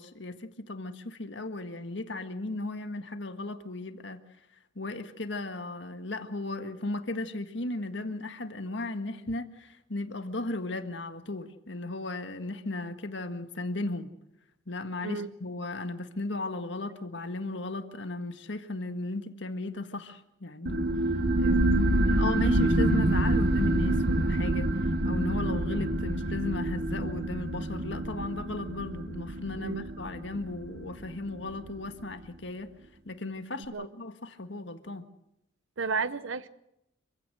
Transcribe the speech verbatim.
يا ستي طب ما تشوفي الأول، يعني ليه تعلميه ان هو يعمل حاجة غلط ويبقى واقف كده؟ لا، هو هما كده شايفين ان ده من احد انواع ان احنا نبقى في ظهر ولادنا على طول، ان هو ان احنا كده مساندينهم. لا معلش، مم. هو انا بسنده على الغلط وبعلمه الغلط، انا مش شايفة ان اللي انتي بتعمليه ده صح يعني. اه ماشي، مش لازم ازعله قدام الناس ولا حاجة، او ان هو لو غلط مش لازم اهزقه قدام البشر، لا طبعا ده غلط برضه. المفروض ان انا باخده على جنب وافهمه غلطه واسمع الحكاية، لكن ما ينفعش بالظبط. اطلعه صح وهو غلطان. طيب عايزة أسألك